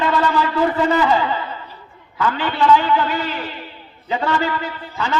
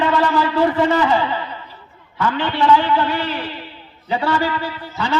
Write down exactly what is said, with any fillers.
वाला मजदूर से न है। हमने लड़ाई कभी जितना भी थाना